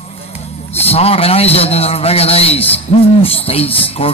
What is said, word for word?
Saare naised, need on väga täis, kuusteist korda.